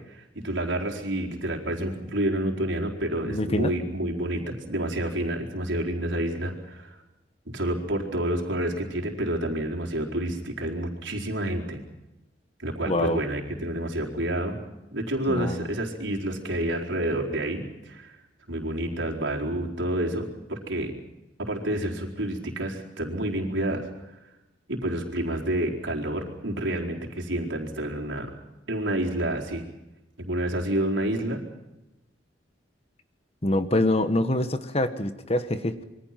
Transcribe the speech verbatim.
y tú la agarras y literal parece un fluido newtoniano, pero es Muy fina. muy, muy bonita, es demasiado fina, es demasiado linda esa isla, solo por todos los colores que tiene, pero también es demasiado turística, hay muchísima gente, lo cual, pues Wow. bueno, hay que tener demasiado cuidado. De hecho, todas No. esas islas que hay alrededor de ahí son muy bonitas, Barú, todo eso, porque aparte de ser subturísticas, están muy bien cuidadas. Y pues los climas de calor realmente que sientan estar en una, en una isla así. ¿Alguna vez has ido a una isla? No, pues no, no con estas características, jeje.